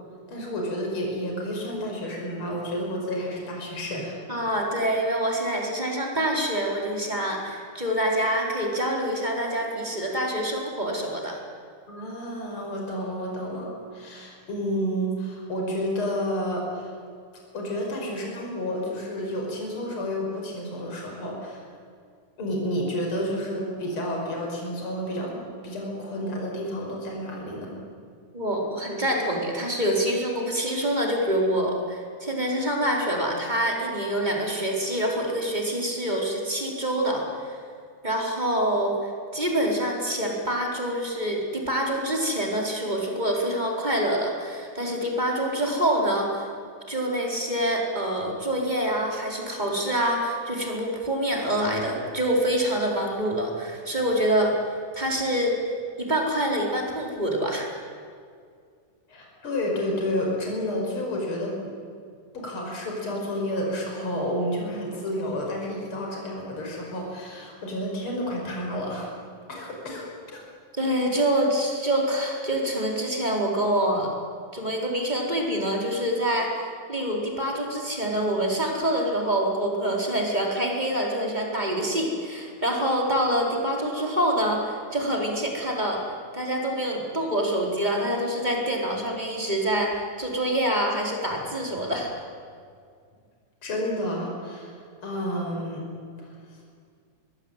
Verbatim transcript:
但是我觉得也也可以算大学生吧，我觉得我自己还是大学生。啊，对，因为我现在也是在上大学，我就想就大家可以交流一下大家彼此的大学生活什么的。啊，我懂了，我懂了。嗯，我觉得，我觉得大学生活就是有轻松的时候，也有不轻松的时候。你你觉得就是比较比较轻松和比较比较困难的地方都在哪里呢？我很赞同你，它是有轻松和不轻松的。就比如我现在是上大学吧，它一年有两个学期，然后一个学期是有十七周的，然后基本上前八周就是第八周之前呢，其实我是过得非常的快乐的，但是第八周之后呢，就那些呃作业呀，还是考试啊，就全部扑面而来的，就非常的忙碌了。所以我觉得它是一半快乐一半痛苦的吧。对对对，真的，就是我觉得不考试不交作业的时候，我们就很自由了，但是一到这两个的时候，我觉得天都快塌了。对，就就就可能之前我跟我怎么一个明显的对比呢？就是在例如第八周之前呢，我们上课的时候，我跟我朋友是很喜欢开黑的，就很喜欢打游戏。然后到了第八周之后呢，就很明显看到大家都没有动过手机了，大家都是在电脑上面一直在做作业啊，还是打字什么的。真的，嗯，